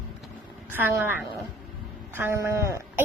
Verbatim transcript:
ข้างหลังข้างหน้า